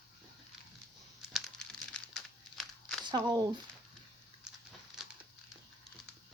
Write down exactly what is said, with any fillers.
Sağ ol.